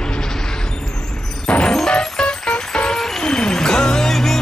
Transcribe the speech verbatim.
(no speech)